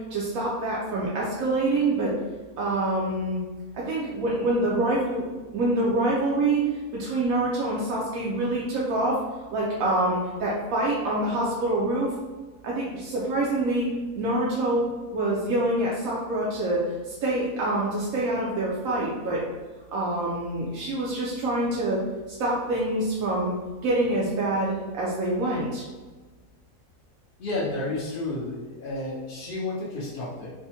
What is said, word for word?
to stop that from escalating. But um, I think when, when the rival when the rivalry between Naruto and Sasuke really took off, like um, that fight on the hospital roof, I think surprisingly Naruto was yelling at Sakura to stay um, to stay out of their fight, but um, she was just trying to stop things from getting as bad as they went. Yeah, that is true. Uh, she wanted to stop them.